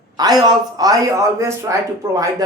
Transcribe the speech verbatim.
I, al- I always try to provide the